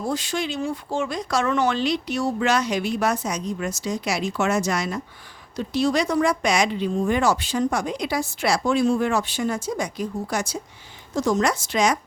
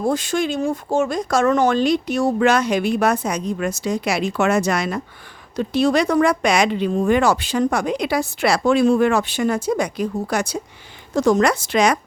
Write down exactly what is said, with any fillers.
অবশ্যই রিমুভ করবে, কারণ অনলি টিউব ব্রা হেভি বা স্যাগি ব্রেস্টে ক্যারি করা যায় না। তো টিউবে তোমরা প্যাড রিমুভের অপশান পাবে, এটা স্ট্র্যাপও রিমুভের অপশান আছে, ব্যাকে হুক আছে। তো তোমরা স্ট্র্যাপ